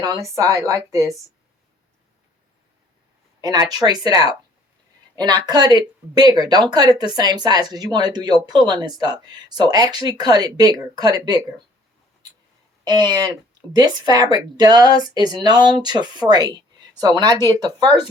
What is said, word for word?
on the side like this. And I trace it out. And I cut it bigger. Don't cut it the same size because you want to do your pulling and stuff. So actually cut it bigger. Cut it bigger. And this fabric does is known to fray. So when I did the first